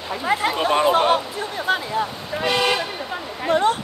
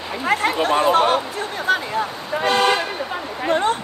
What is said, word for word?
多巴咯。最後邊就翻嚟啊！但係唔知佢邊度翻嚟睇。咪咯。